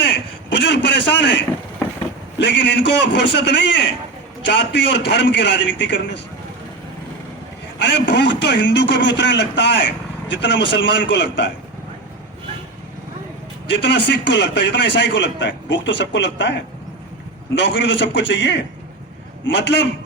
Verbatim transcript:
बुजुर्ग परेशान हैं, लेकिन इनको फुर्सत नहीं है जाति और धर्म की राजनीति करने से। अरे भूख तो हिंदू को भी उतना लगता है जितना मुसलमान को लगता है, जितना सिख को लगता है, जितना ईसाई को लगता है। भूख तो सबको लगता है, नौकरी तो सबको चाहिए। मतलब